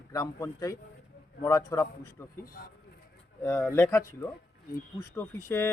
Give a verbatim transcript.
গ্রাম panchayat মোড়াছড়া post office লেখা ছিল। এই পোস্ট অফিসে